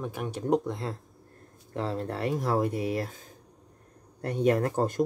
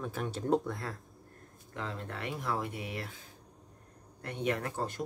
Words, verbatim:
mình căn chỉnh bút lại ha. Rồi mình đợi hồi thì đây giờ nó còn xuống